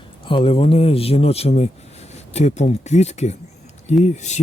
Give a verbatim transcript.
але вони з жіночими типом квітки і всі